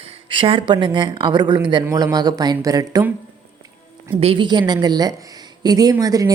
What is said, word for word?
Share பண்ணுங்கள், அவர்களும் இதன் மூலமாக பயன்பெறட்டும். தெய்வீக எண்ணங்களில் இதே மாதிரி